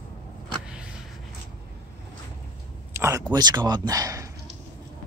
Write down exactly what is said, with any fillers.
Ale kółeczka ładne.